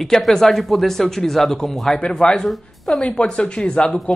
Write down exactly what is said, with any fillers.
e que apesar de poder ser utilizado como hypervisor, também pode ser utilizado como